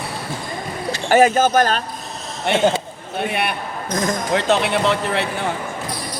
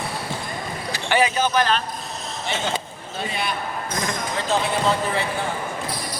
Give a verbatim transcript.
Ayan, dyan ka pala. Ay, sorry ah. We're talking about you right now.